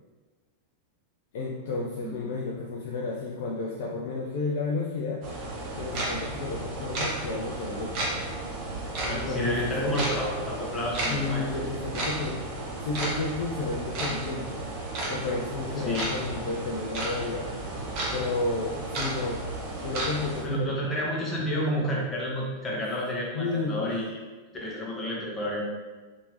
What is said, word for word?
Entonces me imagino que funcionará así. Cuando está por menos de la velocidad, como que sienta que se vuelve como loco y va a meter el otro. Tienen que estar como Entonces, acoplados en el sí, momento. yo siento que, siento que funciona un poco distinto. Me parece funcionar Sí, mejor con cuestiones de la vida. Pero si no, quiero tener no, no como... tendría mucho sentido como cargar, el bot- cargar la batería con el Sí, tentador y utilizar el motor eléctrico, la verdad.